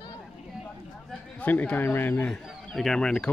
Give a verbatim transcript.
I think they're going around there. They're going around the corner.